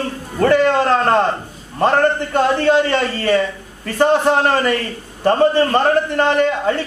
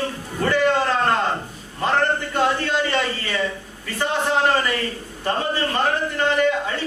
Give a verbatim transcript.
உடையவரானார். மரணத்துக்கு அதிகாரியாகிய பிசாசானவனை தமது மரணத்தினாலே அழி